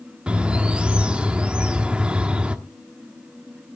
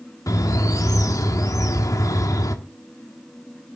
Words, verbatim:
(no speech)